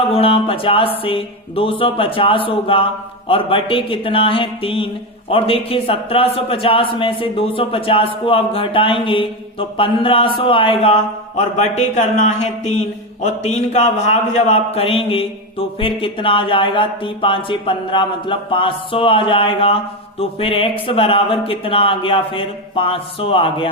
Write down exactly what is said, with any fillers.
गुणा पचास से दो सौ पचास होगा और बटे कितना है तीन। और देखिए सत्रह सौ पचास में से दो सौ पचास को आप घटाएंगे तो पंद्रह सौ आएगा और बटे करना है तीन और तीन का भाग जब आप करेंगे तो फिर कितना आ जाएगा, तीन पांचे पंद्रह मतलब पांच सौ आ जाएगा। तो फिर x बराबर कितना आ गया, फिर पांच सौ आ गया।